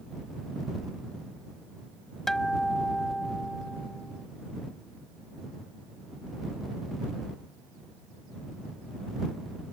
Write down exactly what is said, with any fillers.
(no speech)